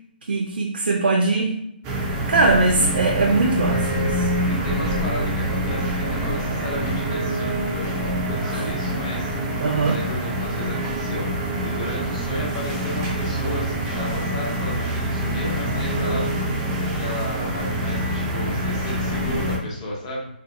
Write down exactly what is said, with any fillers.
que, que, que você pode... Cara, mas é, é muito massa isso. E tem umas paradas que acontecem, não necessariamente necessário pensar isso, mas Aham. lembro que algumas vezes aconteceu. E durante o sonho apareceram umas pessoas que chamam pra falar isso mesmo, e aquela, aquela, né, tipo, esquecer de seguro da pessoa, sabe?